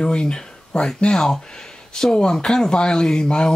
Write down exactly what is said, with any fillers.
doing right now. So I'm kind of violating my own